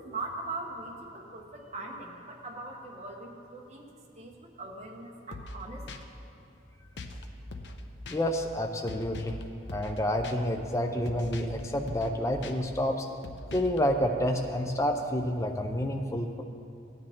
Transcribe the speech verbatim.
not about reaching a perfect ending, but about evolving through each stage with awareness and honesty. Yes, absolutely. And I think exactly when we accept that life will stops feeling like a test and starts feeling like a meaningful